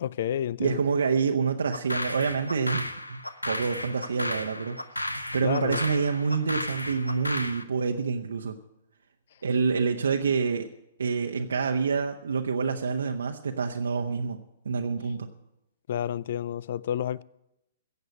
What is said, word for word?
Ok, Y es entiendo. como que ahí uno trasciende, obviamente es un poco de fantasía, la verdad, pero, pero me parece Claro. una idea muy interesante y muy poética incluso. El, el hecho de que eh, en cada vida lo que vuelvas a hacer a los demás te está haciendo a vos mismo en algún punto. Claro, entiendo. O sea, todos los, ac-